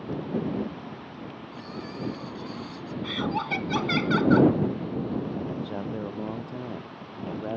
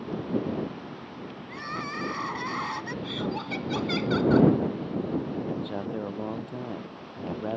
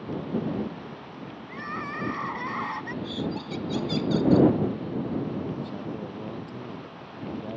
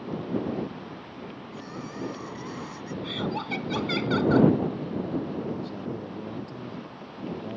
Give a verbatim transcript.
I was out there a long time. I'll